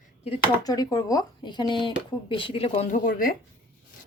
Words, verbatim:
কিন্তু চটচড়ি করব, এখানে খুব বেশি দিলে গন্ধ করবে।